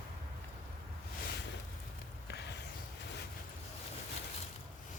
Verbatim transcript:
(no speech)